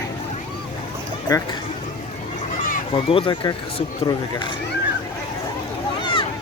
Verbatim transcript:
Как? Погода как в субтропиках.